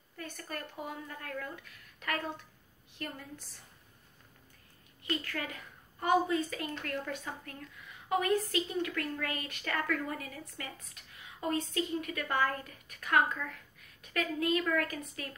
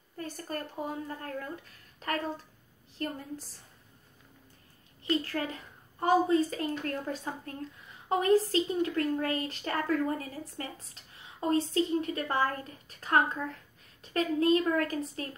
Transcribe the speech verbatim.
basically a poem that I wrote titled Humans. Hatred, always angry over something, always seeking to bring rage to everyone in its midst, always seeking to divide, to conquer, to pit neighbor against neighbor,